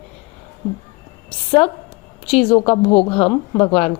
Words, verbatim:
सब चीज़ों का भोग हम भगवान